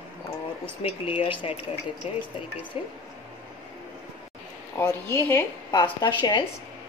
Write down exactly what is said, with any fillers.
और उसमें एक लेयर सेट कर देते हैं इस तरीके से। और ये है पास्ता शेल्स,